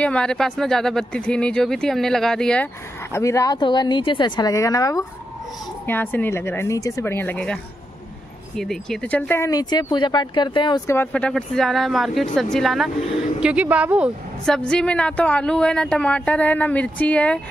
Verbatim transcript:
हमारे पास ना ज्यादा बत्ती थी नहीं, जो भी थी हमने लगा दिया है। अभी रात होगा, नीचे से अच्छा लगेगा ना बाबू, यहाँ से नहीं लग रहा है, नीचे से बढ़िया लगेगा। ये देखिए, तो चलते हैं नीचे, पूजा पाठ करते हैं, उसके बाद फटाफट से जाना है मार्केट सब्जी लाना, क्योंकि बाबू सब्जी में ना तो आलू है, ना टमाटर है, ना मिर्ची है।